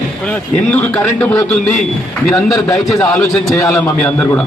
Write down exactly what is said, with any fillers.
ఎందుకు కరెంటు పోతుంది మీరందరూ దయచేసి ఆలోచన చేయాలమ్మా. మీ అందరు కూడా